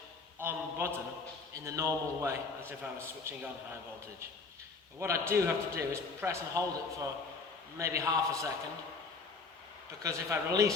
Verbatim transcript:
on button in the normal way, as if I was switching on high voltage. But what I do have to do is press and hold it for maybe half a second, because if I release